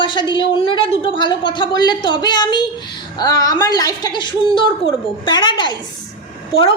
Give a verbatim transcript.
ভালোবাসা দিলে, অন্যরা দুটো ভালো কথা বললে তবে আমি আমার লাইফটাকে সুন্দর করব। প্যারাডাইস।